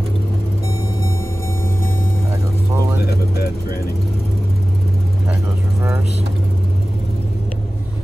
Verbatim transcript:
That goes forward. Supposed to have a bad tranny. That goes reverse.